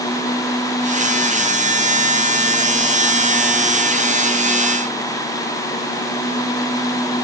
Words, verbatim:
(no speech)